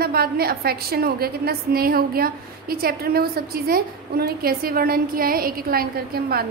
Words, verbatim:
बाद में अफेक्शन हो गया, कितना स्नेह हो गया, ये चैप्टर में वो सब चीज़ें उन्होंने कैसे वर्णन किया है, एक एक लाइन करके हम बाद में